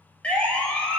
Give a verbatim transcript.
(no speech)